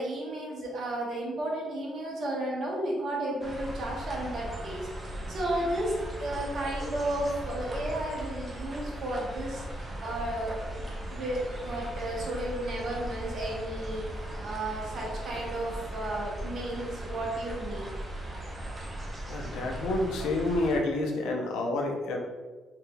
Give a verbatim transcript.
emails, uh, the important emails or and all, we can't able to charge on that case. So this uh, kind of uh, A I will use for this uh, with that uh, so it never miss any uh, such kind of uh, mails what you need. Uh, that won't save me at least an hour uh,